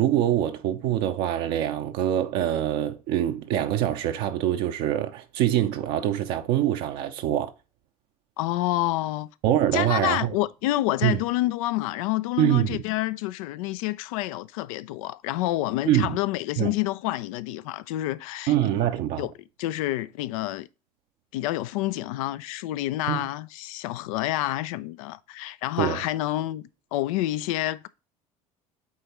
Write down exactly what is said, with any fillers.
如果我徒步的话，两个呃嗯两个小时差不多，就是最近主要都是在公路上来做。哦，偶尔的话，然加拿大，后我因为我在多嗯伦多嘛，然后多伦多这嗯边儿就是那些 trail 特别多，然后我们差不多嗯，每个星期对，都换一个地方，就是嗯，那挺有棒。就是那个比较有风景哈，树林嗯，呐、小河呀什么的，然后还对。能偶遇一些